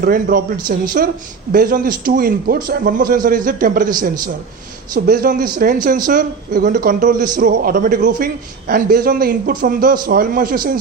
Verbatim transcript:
rain droplet sensor based on these two inputs, and one more sensor is the temperature sensor. So based on this rain sensor, we are going to control this through automatic roofing, and based on the input from the soil moisture sensor,